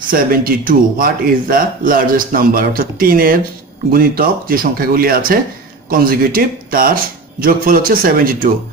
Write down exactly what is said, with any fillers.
seventy-two. What is the largest number? অর্থাৎ তিনের গুণিতক যে সংখ্যাগুলি আছে কনজিকিউটিভ তার যোগফল হচ্ছে seventy-two.